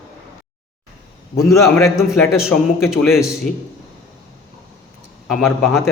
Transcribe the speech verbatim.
বন্ধুরা আমরা একদম ফ্ল্যাটের সম্মুখে চলে এসেছি। আমার বাঁ হাতে